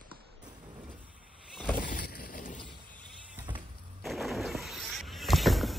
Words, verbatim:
(no speech)